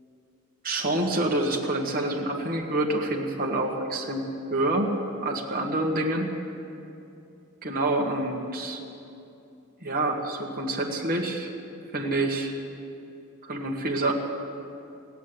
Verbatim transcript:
Chance oder das Potenzial, dass man abhängig wird, auf jeden Fall auch extrem höher als bei anderen Dingen. Genau, und ja, so grundsätzlich finde ich, sollte man viele Sachen